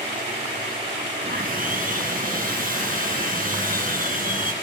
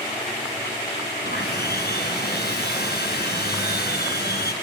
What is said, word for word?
(no speech)